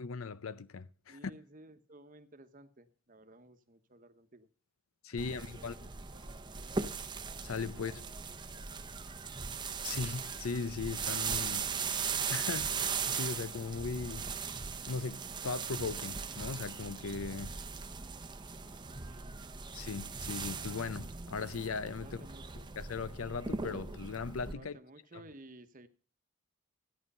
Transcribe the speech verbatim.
muy buena la plática. Sí, sí, estuvo muy interesante. La verdad me gustó mucho hablar contigo. Sí, a mí igual. Sale pues. Sí, sí, sí, están muy... sí, o sea, como muy... no sé, thought-provoking, ¿no? O sea, como que... Sí, sí, sí, pues bueno, ahora sí ya, ya me tengo que hacerlo aquí al rato, pero pues gran plática. Cuídate y... mucho y seguimos.